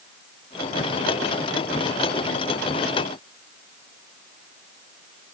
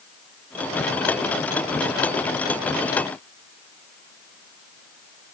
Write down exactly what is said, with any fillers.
(no speech)